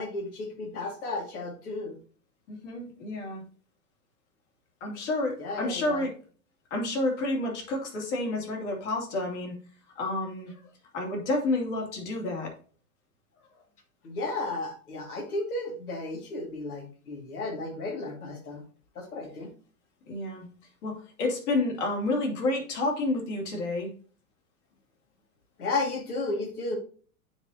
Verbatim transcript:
I give chickpea pasta a shot too. Mhm. Yeah. I'm sure. Yeah, I'm sure yeah. it. I'm sure it pretty much cooks the same as regular pasta. I mean, um, I would definitely love to do that. Yeah, yeah. I think that, that it should be like yeah, like regular pasta. That's what I think. Yeah. Well, it's been um, really great talking with you today. Yeah, you too. You too.